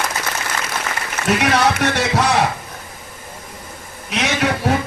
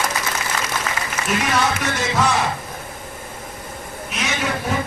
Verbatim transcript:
लेकिन आपने देखा ये जो